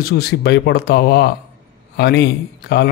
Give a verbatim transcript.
చూసి భయపడతావా అని కాలం